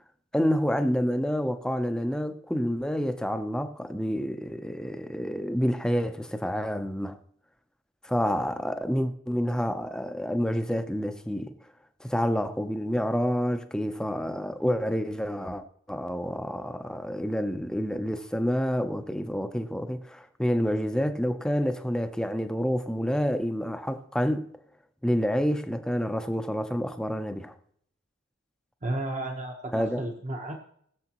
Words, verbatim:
أنه علمنا وقال لنا كل ما يتعلق ب- بالحياة بصفة عامة. فمن منها المعجزات التي تتعلق بالمعراج، كيف أعرج إلى إلى إلى السماء، وكيف وكيف وكيف من المعجزات. لو كانت هناك يعني ظروف ملائمة حقا للعيش لكان الرسول صلى الله عليه وسلم أخبرنا بها. آه، أنا قد هذا أختلف معك.